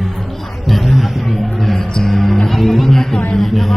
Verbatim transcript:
แต่ถ้าหากคุณโยมอยากจะรู้มากกว่านี้นะครับ